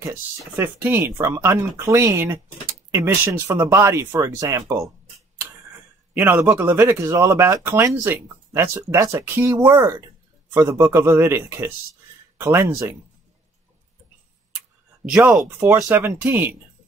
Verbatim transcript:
Leviticus fifteen, from unclean emissions from the body, for example. You know, the book of Leviticus is all about cleansing. That's, that's a key word for the book of Leviticus. Cleansing. Job four seventeen.